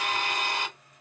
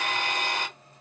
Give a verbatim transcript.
(no speech)